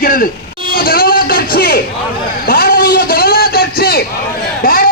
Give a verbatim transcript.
ஜனதா கட்சி பாரதிய ஜனதா கட்சி